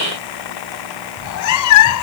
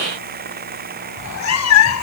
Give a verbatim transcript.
(no speech)